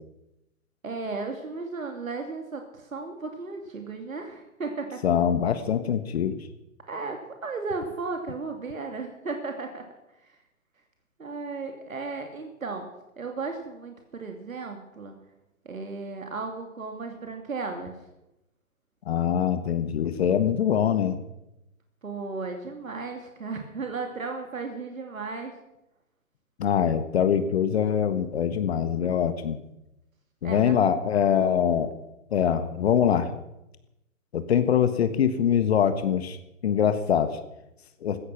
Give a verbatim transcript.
É, os filmes do Legend só são um pouquinho antigos, né? São bastante antigos. É, mas é foca, bobeira. Ai, é, então, eu gosto muito, por exemplo, é, algo como As Branquelas. Ah, entendi. Isso aí é muito bom, né? Pô, é demais, cara. Latrell me faz rir demais. Ah, é, Terry Crews é, é demais, ele é ótimo. É, Vem lá. É, é, vamos lá. Eu tenho para você aqui filmes ótimos, engraçados.